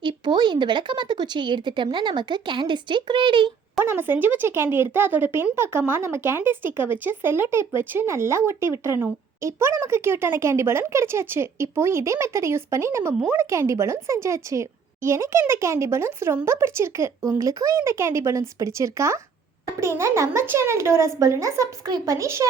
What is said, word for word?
இப்போ இந்த விளக்கமாத்து குச்சியை எடுத்துட்டோம்னா நமக்கு கேண்டி ஸ்டிக் ரெடி. இப்போ நம்ம செஞ்சு வச்ச கேண்டி எடுத்து அதோட பின் பக்கமாக நம்ம கேண்டி ஸ்டிக்கை வச்சு செல்லோ டேப் வச்சு நல்லா ஒட்டி விட்டுறணும். இப்போ நமக்கு கியூட்டான கேண்டி பலூன் கிடைச்சாச்சு. இப்போ இதே மெத்தடை யூஸ் பண்ணி நம்ம மூணு கேண்டி பலூன் செஞ்சாச்சு. எனக்கு இந்த கேண்டி பலூன்ஸ் ரொம்ப பிடிச்சிருக்கு. உங்களுக்கும் இந்த கேண்டி பலூன்ஸ் பிடிச்சிருக்கா அப்படின்னா நம்ம சேனல் டோராஸ் பலூனை சப்ஸ்கிரைப் பண்ணி ஷேர்